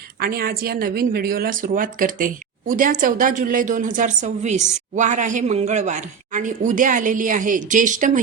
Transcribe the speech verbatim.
आणि आज या नवीन व्हिडिओला सुरुवात करते। उद्या चौदा जुलै दोन हजार सव्वीस वार आहे मंगळवार आणि उद्या आलेली आहे ज्येष्ठ